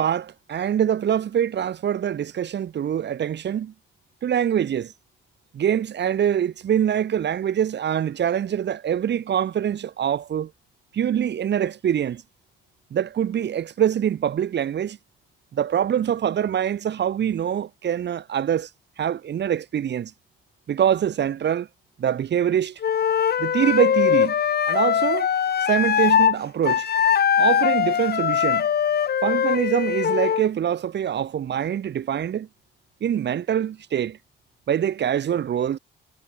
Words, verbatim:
path, and the philosophy transferred the discussion through attention to languages, games, and uh, it's been like languages and challenged the every conference of uh, purely inner experience that could be expressed in public language. The problems of other minds, how we know can uh, others have inner experience, because the central, the behaviorist, the theory by theory, and also simultaneous approach, offering different solution. Functionalism is like a philosophy of a mind defined in mental state by the casual roles